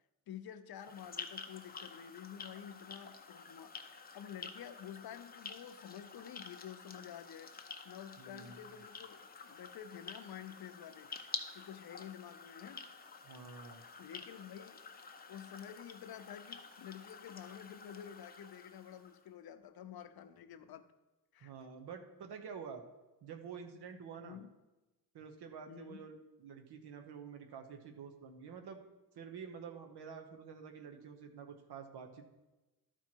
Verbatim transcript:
Teacher चार मार देता कोई दिक्कत नहीं, लेकिन भाई इतना म अब लड़कियाँ उस टाइम वो समझ तो नहीं थी जो समझ आज है। ना उस टाइम के तो बिल्कुल वैसे थे ना माइंड फ्रेश वाले, कि कुछ है नहीं दिमाग में है। हाँ। लेकिन भाई उस समय भी इतना था कि लड़कियों के सामने फिर नजर उठा के देखना बड़ा मुश्किल हो जाता था मार खाने के बाद। हाँ बट पता क्या हुआ, जब वो इंसिडेंट हुआ ना, हम्म। फिर उसके बाद से वो हम्म। जो लड़की थी ना, फिर वो मेरी काफी अच्छी दोस्त बन गई। मतलब फिर भी मतलब मेरा शुरू से ऐसा था कि लड़कियों से इतना कुछ खास बातचीत